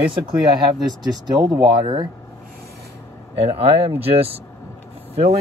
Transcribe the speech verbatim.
Basically, I have this distilled water, and I am just filling